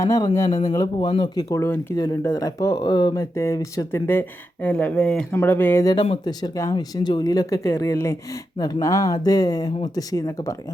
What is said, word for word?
ഞാൻ ഇറങ്ങാണ്, നിങ്ങൾ പോകാൻ നോക്കിക്കോളൂ, എനിക്ക് ജോലി ഉണ്ട്. അപ്പോൾ മറ്റേ വിശ്വത്തിൻ്റെ അല്ല വേ നമ്മുടെ വേദയുടെ മുത്തശ്ശിർക്ക് ആ വിശ്വം ജോലിയിലൊക്കെ കയറിയല്ലേ എന്ന് പറഞ്ഞാൽ ആ അതെ മുത്തശ്ശി എന്നൊക്കെ പറയാം.